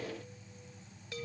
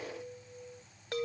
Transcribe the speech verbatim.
(no speech)